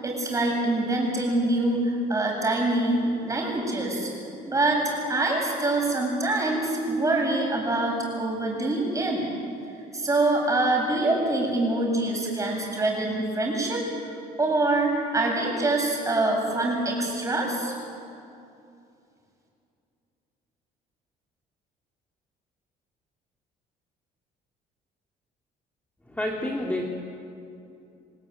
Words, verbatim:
It's like inventing new uh, tiny languages. But I still sometimes worry about overdoing it. So, uh, do you think emojis can strengthen friendship or are they just uh, fun extras? I think they